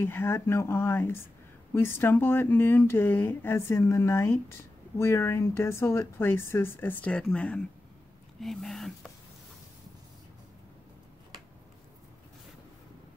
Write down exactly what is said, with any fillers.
We had no eyes. We stumble at noonday as in the night. We are in desolate places as dead men. Amen.